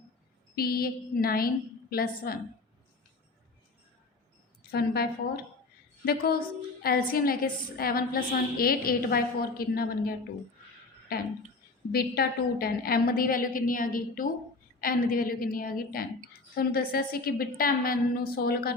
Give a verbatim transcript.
P nine plus one. one by four. देखो LCM लेके seven plus one eight, eight by four कितना बन गया to, ten. Beta two ten. M की value कितनी आ गई टू, एन की वैल्यू कितनी आ गई टेन. ਤੁਹਾਨੂੰ ਦੱਸਿਆ ਸੀ ਕਿ ਬਿਟਾ ਐਮ ਐਨ ਨੂੰ ਸੋਲਵ ਕਰ